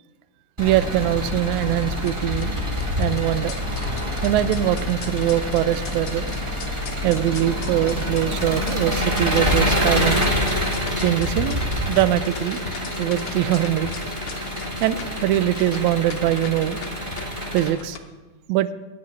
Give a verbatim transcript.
V R can also you know, enhance beauty and wonder. Imagine walking through a forest where every leaf uh, glows or a city where the skyline changes in dramatically with the mood. And reality is bounded by you know physics, but